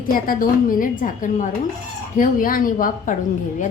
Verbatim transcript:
इथे आता दोन मिनिट झाकण मारून ठेवूया आणि वाफ काढून घेऊया.